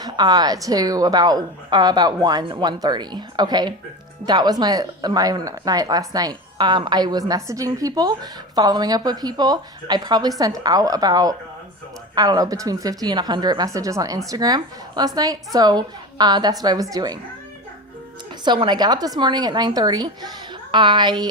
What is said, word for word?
uh, to about uh, about one, one thirty. Okay, that was my my night last night. Um, I was messaging people, following up with people. I probably sent out about, I don't know, between fifty and one hundred messages on Instagram last night. So uh, that's what I was doing. So when I got up this morning at nine thirty, I